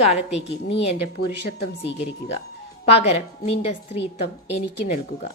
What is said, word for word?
കാലത്തേക്ക് നീ എൻ്റെ പുരുഷത്വം സ്വീകരിക്കുക, പകരം നിന്റെ സ്ത്രീത്വം എനിക്ക് നൽകുക.